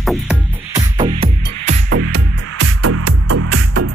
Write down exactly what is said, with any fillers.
(no speech)